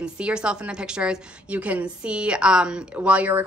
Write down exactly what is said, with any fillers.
see yourself in the pictures. You can see um, while you're